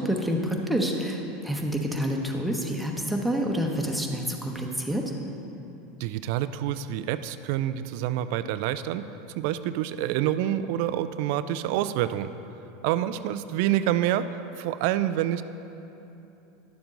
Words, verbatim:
Das klingt praktisch. Helfen digitale Tools wie Apps dabei oder wird das schnell zu kompliziert? Digitale Tools wie Apps können die Zusammenarbeit erleichtern, zum Beispiel durch Erinnerungen oder automatische Auswertungen. Aber manchmal ist weniger mehr, vor allem wenn nicht